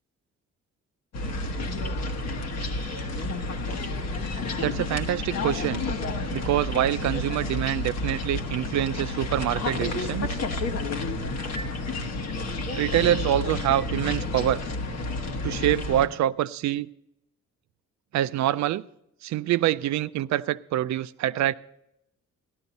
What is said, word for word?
That's a fantastic question because while consumer demand definitely influences supermarket decisions, retailers also have immense power to shape what shoppers see as normal simply by giving imperfect produce attract